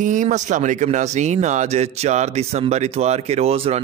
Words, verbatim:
अस्सलाम वालेकुम नाज़रीन, आज चार दिसंबर इतवार के रोज़